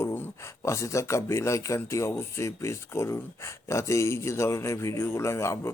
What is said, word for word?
করুন, পাশে থাকা বেল আইকনটি অবশ্যই প্রেস করুন, যাতে এই যে ধরনের ভিডিওগুলো আমি আপলোড